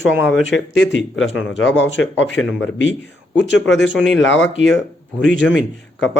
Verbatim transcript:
પૂછવામાં આવ્યો છે। તેથી પ્રશ્નનો જવાબ આવશે ઓપ્શન નંબર બી, ઉચ્ચ પ્રદેશોની લાવાકીય ભૂરી જમીન કપાસ